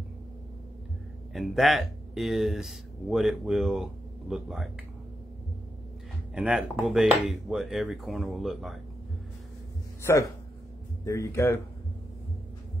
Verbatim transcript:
And that is what it will look like. And that will be what every corner will look like. So, there you go.